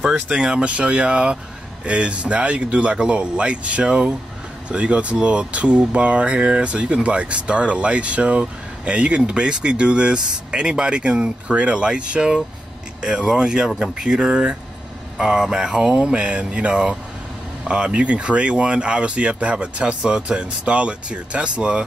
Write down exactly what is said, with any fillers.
First thing I'm gonna show y'all is now you can do like a little light show. So you go to the little toolbar here, so you can like start a light show, and you can basically do this. Anybody can create a light show as long as you have a computer um, at home, and you know um, you can create one. Obviously you have to have a Tesla to install it to your Tesla,